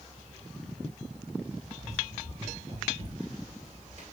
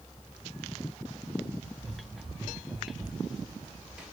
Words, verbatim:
(no speech)